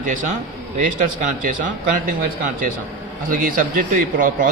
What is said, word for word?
చేసాం, registers connect చేసాం, connecting wires connect చేసాం. అసలు ఈ సబ్జెక్టు ఈ ప్రో